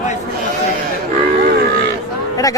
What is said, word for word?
এটা